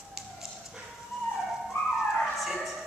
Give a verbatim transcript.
Sit.